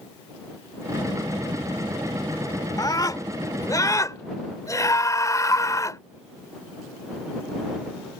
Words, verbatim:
Ah! Ah! Ah!